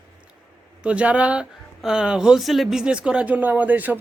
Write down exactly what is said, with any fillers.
তো যারা হোলসেলে বিজনেস করার জন্য আমাদের সব